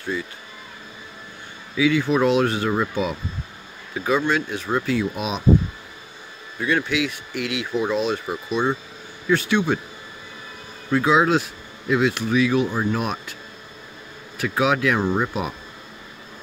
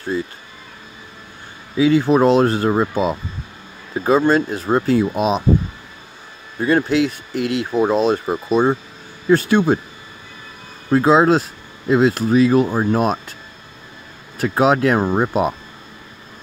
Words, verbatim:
Feet. eighty-four dollars is a rip-off. The government is ripping you off. You're gonna pay eighty-four dollars for a quarter? You're stupid. Regardless if it's legal or not. It's a goddamn rip-off.